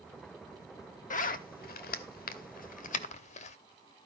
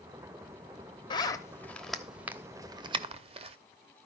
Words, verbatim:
(no speech)